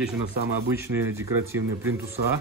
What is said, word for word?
Здесь у нас самые обычные декоративные плинтуса.